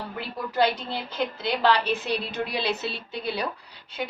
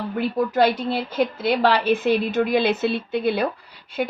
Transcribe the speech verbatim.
report রাইটিংয়ের ক্ষেত্রে বা এসে এডিটোরিয়াল এসে লিখতে গেলেও সেটা